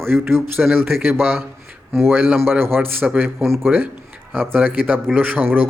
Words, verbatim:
YouTube channel থেকে বা mobile নাম্বারে হোয়াটসঅ্যাপে ফোন করে আপনারা কিতাবগুলো সংগ্রহ